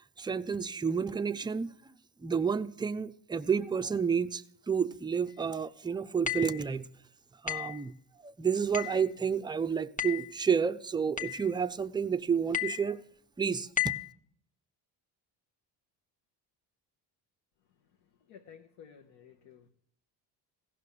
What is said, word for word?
strengthens human connection, the one thing every person needs to live a you know fulfilling life. um, this is what I think I would like to share. So if you have something that you want to share, please. Yeah, thank you for your narrative.